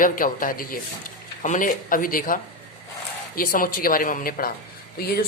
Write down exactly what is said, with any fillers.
अब क्या होता है देखिए, हमने अभी देखा ये समुच्चय के बारे में हमने पढ़ा, तो ये जो